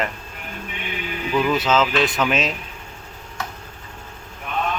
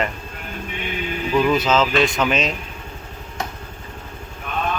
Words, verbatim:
ਗੁਰੂ ਸਾਹਿਬ ਦੇ ਸਮੇਂ